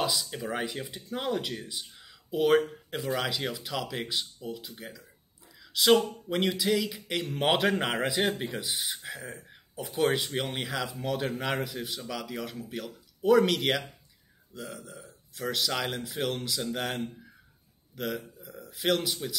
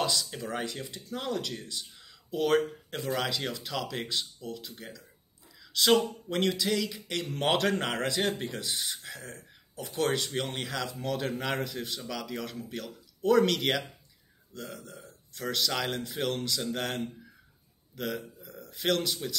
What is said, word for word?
across a variety of technologies or a variety of topics altogether. So when you take a modern narrative, because uh, of course we only have modern narratives about the automobile or media, the, the first silent films and then the uh, films with